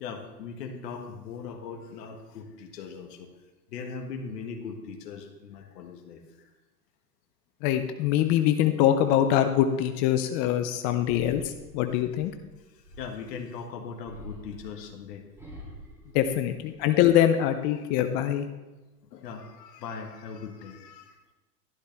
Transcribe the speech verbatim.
Yeah, we can talk more about uh, good teachers also. There have been many good teachers in my college life. Right. Maybe we can talk about our good teachers uh, someday else. What do you think? Yeah, we can talk about our good teachers someday. Definitely. Until then, uh, take care. Bye. Yeah, bye. Have a good day.